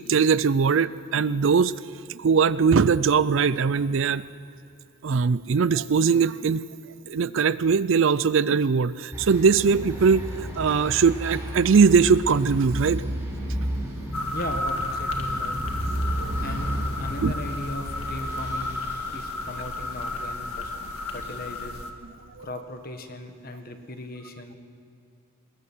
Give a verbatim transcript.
they'll get rewarded, and those who are doing the job right, I mean they are um, you know disposing it in in a correct way, they'll also get a reward. So in this way people uh, should at, at least they should contribute, right? Yeah, what you said is right. And another idea of green farming is promoting organic fer- fertilizers, crop rotation, and drip irrigation.